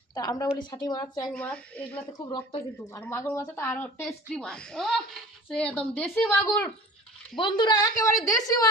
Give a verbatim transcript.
তা আমরা বলি ছাটি মাছ, চ্যাং মাছ, এগুলোতে খুব রক্ত কিন্তু, আর মাগুর মাছে তো আরও টেস্টি মাছ। ও সে একদম দেশি মাগুর বন্ধুরা, একেবারে দেশি মাছ।